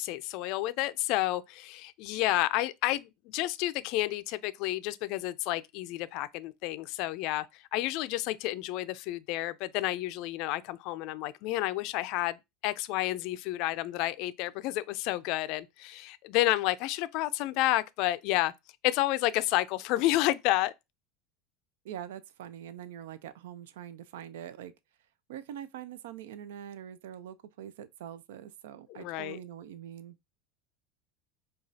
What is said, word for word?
State soil with it. So, yeah, I I just do the candy typically just because it's, like, easy to pack and things. So, yeah, I usually just like to enjoy the food there, but then I usually, you know, I come home and I'm like, "Man, I wish I had X, Y, and Z food item that I ate there because it was so good." And then I'm like, "I should have brought some back." But yeah, it's always like a cycle for me like that. Yeah, that's funny, and then you're, like, at home trying to find it, like, "Where can I find this on the internet, or is there a local place that sells this?" So, I totally Right. know what you mean.